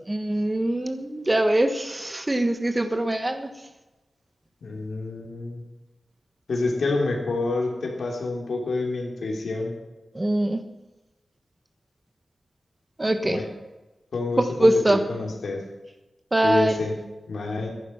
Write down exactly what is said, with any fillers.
Mm, ya ves, sí, es que siempre me ganas. Mm, pues es que a lo mejor te paso un poco de mi intuición. Mm, ok, Bueno, fue un fue gusto un competir con gusto. usted. Cuídese. Bye. Bye.